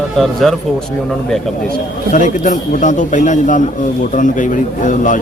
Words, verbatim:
ਤਾਂ reserve force ਵੀ ਉਹਨਾਂ ਨੂੰ ਬੈਕਅਪ ਦੇ ਸਕਦਾ। ਸਰ ਇੱਕ ਦਿਨ ਵੋਟਾਂ ਤੋਂ ਪਹਿਲਾਂ ਜਿੱਦਾਂ ਵੋਟਰਾਂ ਨੂੰ ਕਈ ਵਾਰੀ